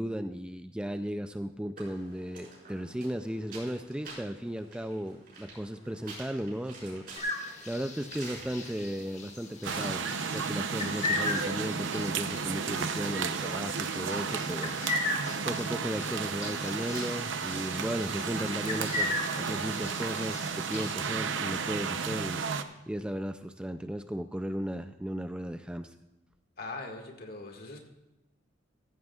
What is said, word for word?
ayudan y ya llegas a un punto donde te resignas y dices, bueno, es triste, al fin y al cabo la cosa es presentarlo, ¿no? Pero la verdad es que es bastante, bastante pesado, porque las cosas no te salen también, porque uno empieza con mucha ilusión en el trabajo y todo eso, pero poco a poco las cosas se van cambiando y bueno, se juntan también otras, otras muchas cosas que tienes que hacer y no puedes hacer y es la verdad frustrante, ¿no? Es como correr una, en una rueda de hámster. Ah, oye, pero eso es